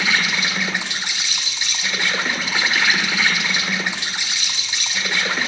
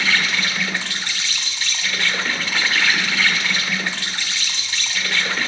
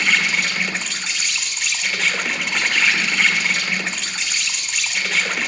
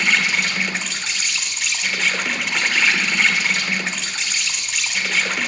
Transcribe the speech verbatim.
(no speech)